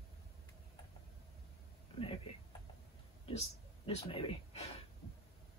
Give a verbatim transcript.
Maybe. Just, just maybe.